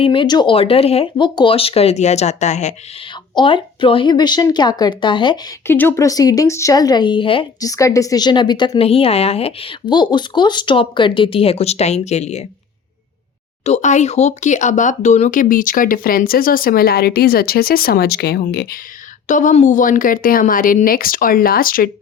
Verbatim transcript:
में जो ऑर्डर है वो क्वॉश कर दिया जाता है। और प्रोहिबिशन क्या करता है कि जो प्रोसीडिंग्स चल रही है जिसका डिसीजन अभी तक नहीं आया है वो उसको स्टॉप कर देती है कुछ टाइम के लिए। तो आई होप कि अब आप दोनों के बीच का डिफरेंसेस और सिमिलैरिटीज़ अच्छे से समझ गए होंगे। तो अब हम मूव ऑन करते हैं हमारे नेक्स्ट और लास्ट